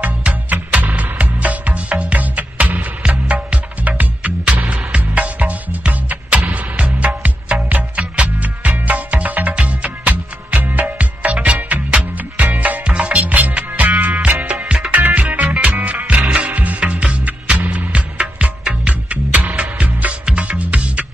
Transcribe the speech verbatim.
(no speech)